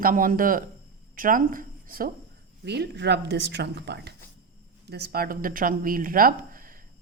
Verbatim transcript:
come on the trunk. So we'll rub this trunk part. This part of the trunk we'll rub.